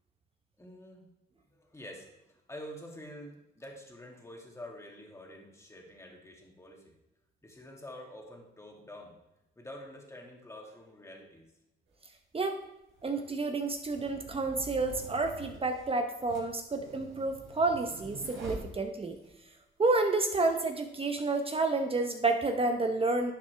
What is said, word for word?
Mm, yes, I also feel that student voices are rarely heard in shaping education policy. Decisions are often top down without understanding classroom realities. Yep, including student councils or feedback platforms could improve policies significantly. Who understands educational challenges better than the learned